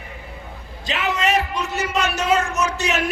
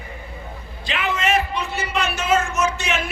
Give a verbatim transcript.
ज्या वेळेस मुस्लिम बांधवांवरती